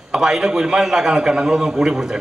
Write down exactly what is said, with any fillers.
അപ്പോൾ അതിൻ്റെ കുരുമാൻ ഉണ്ടാക്കാൻ നിൽക്കണം, നിങ്ങളൊന്നും കൂടി കൊടുത്തേ.